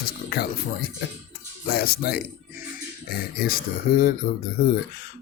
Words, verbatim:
Francisco, California, last night. And it's the hood of the hood.